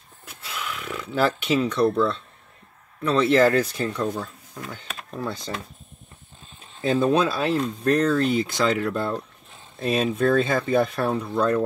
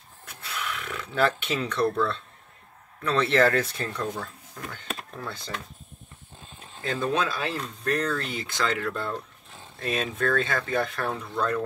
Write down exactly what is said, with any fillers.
Not King Cobra. No, wait, yeah, it is King Cobra. What am I, what am I saying? And the one I am very excited about, and very happy I found right away.